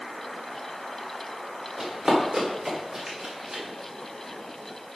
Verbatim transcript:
(no speech)